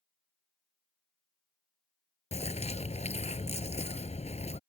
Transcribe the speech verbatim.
(no speech)